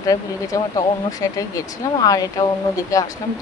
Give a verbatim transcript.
ভুলে গেছি, আমরা একটা অন্য সাইডে গেছিলাম আর এটা অন্যদিকে আসলাম।